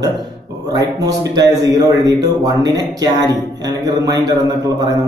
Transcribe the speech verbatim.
right most ബിറ്റായ zero എഴുതിയിട്ട് വണ്ണിനെ carry അല്ലെങ്കിൽ reminder എന്നൊക്കെ പറയുന്നത്